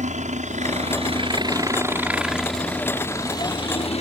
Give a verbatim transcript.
(no speech)